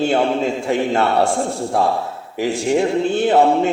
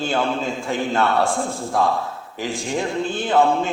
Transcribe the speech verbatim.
અમને થઈ ના અસર સુધા એ ઝેરની અમને